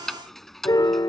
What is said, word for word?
(no speech)